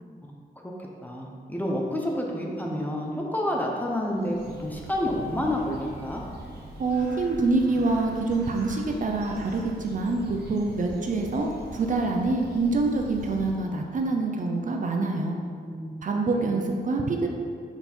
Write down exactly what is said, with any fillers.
그렇겠다. 이런 워크숍을 도입하면 효과가 나타나는데 보통 시간이 얼마나 걸릴까? 어, 팀 분위기와 기존 방식에 따라 다르겠지만 보통 몇 주에서 두 달 안에 긍정적인 변화가 나타나는 경우가 많아요. 반복 연습과 피드